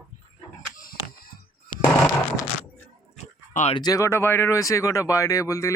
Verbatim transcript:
আর যে কটা বাইরে রয়েছে এই কটা বাইরে বলতে